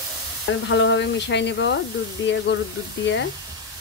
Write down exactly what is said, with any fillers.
আমি ভালোভাবে মিশাই নেব দুধ দিয়ে, গরুর দুধ দিয়ে।